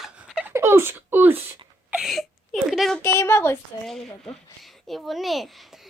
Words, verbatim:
오씨 오씨. 그래도 게임하고 있어요. 여기서도 이분이